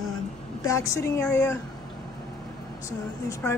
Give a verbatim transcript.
Uh, back sitting area. So these private